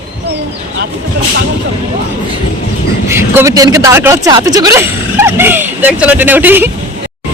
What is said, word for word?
কবি ট্রেনকে দাঁড় করাচ্ছে হাতে চোখে। দেখ চলো ট্রেনে উঠি।